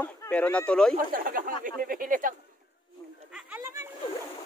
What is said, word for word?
Pero natuloy? Oh, talagang pinipilit ako. Alangan mo.